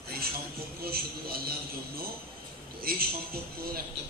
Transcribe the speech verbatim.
এই সম্পর্ক শুধু আল্লাহর জন্য। তো এই সম্পর্কের একটা